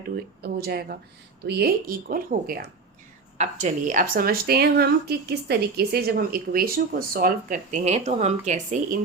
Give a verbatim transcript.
To हो जाएगा, तो ये इक्वल हो गया। अब चलिए अब समझते हैं हम कि किस तरीके से जब हम इक्वेशन को सॉल्व करते हैं तो हम कैसे इन